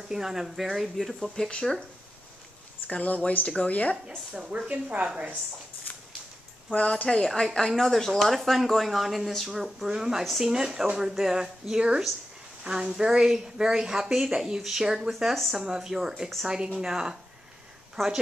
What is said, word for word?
Working on a very beautiful picture. It's got a little ways to go yet. Yes, a work in progress. Well, I'll tell you, I, I know there's a lot of fun going on in this room. I've seen it over the years. I'm very, very happy that you've shared with us some of your exciting uh, projects.